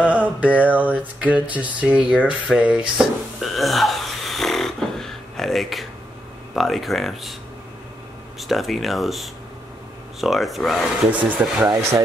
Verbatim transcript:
Oh, Bill, it's good to see your face. Ugh. Headache, body cramps, stuffy nose, sore throat. This is the price I